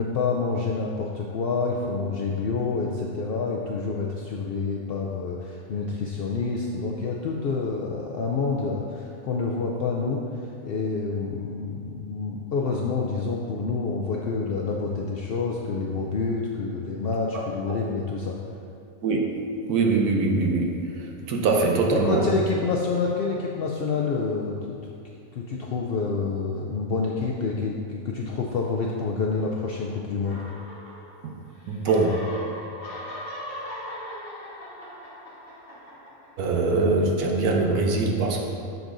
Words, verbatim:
Ne pas manger n'importe quoi, il faut manger bio, et cetera. Et toujours être surveillé par une nutritionniste. Donc il y a tout un monde qu'on ne voit pas nous. Et heureusement, disons pour nous, on voit que la, la beauté des choses, que les beaux buts, que les matchs, que les rythmes et tout ça. Oui, oui, oui, oui, oui, oui, oui. Tout à fait, En totalement. matière d'équipe nationale, quelle équipe nationale euh, que tu trouves euh, une bonne équipe et qui- que tu trouves favorite pour gagner la prochaine Coupe du Monde? Bon, euh, j'aime bien le Brésil parce que